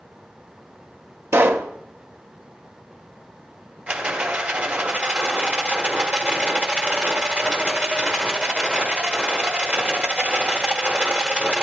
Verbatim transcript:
(no speech)